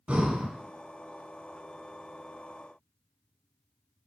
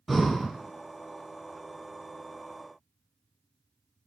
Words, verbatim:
(no speech)